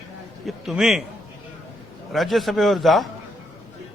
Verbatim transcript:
की तुम्ही राज्यसभेवर जा,